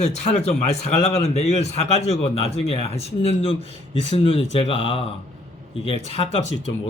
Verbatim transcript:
차를 좀 많이 사가려고 하는데 이걸 사가지고 나중에 한 십 년 중, 이십 년에 제가 이게 차값이 좀